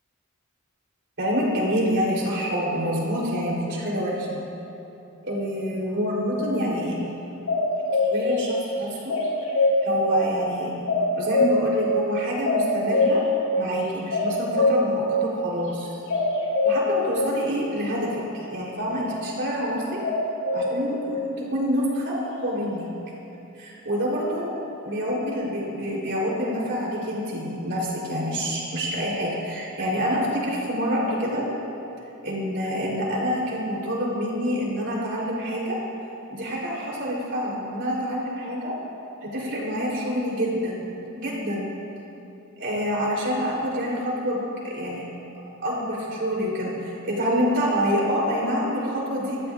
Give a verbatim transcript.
كلامك جميل يعني صح ومضبوط، يعني ما فيهوش حاجة وحشة. آآ هو عامةً يعني تطوير الشخص نَفْسه هو يعني زي ما باقول لِك هو حاجة مستمرة معاكِ، مش مثلًا فترة مؤقتة وخلاص، لحد ما توصلي إيه، لهدفِك، يعني فاهمة، أنتِ بتشتغلي على نَفْسِك عشان تكوني نسخة أقوى منِّك، وده برضه بيعود بال ب ب بيعود بالنفع عليكِ أنتِ نَفْسِك يعني مش مش كأي حاجة. يعني أنا أفتكر في مرّة قبل كده إن إن أنا كان مُطالب منّي إن أنا أتعلّم حاجة، دي حاجة حصلت فعلًا، إن أنا أتعلّم حاجة هتفرق معايا في شغلي جدًا، جدًا، آآ علشان آخُد يعني خطوة ك يعني أكبر في شغلي وكده. اتعلّمتها، هي آه أي نعم الخطوة دي